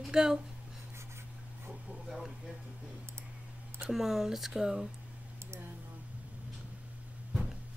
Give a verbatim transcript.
Go. Come on, let's go.